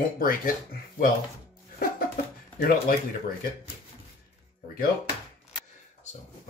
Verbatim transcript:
Won't break it. Well, you're not likely to break it. There we go. So